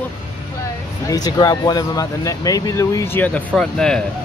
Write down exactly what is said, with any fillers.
You need to grab one of them at the net. Maybe Luigi at the front there.